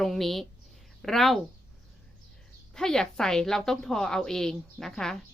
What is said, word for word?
ตรงนี้เราถ้าอยากใส่เราต้องทอเอาเองนะคะ